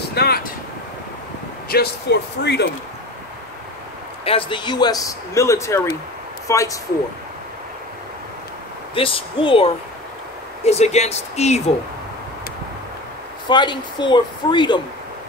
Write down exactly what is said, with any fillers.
It's not just for freedom as the U S military fights for. This war is against evil, fighting for freedom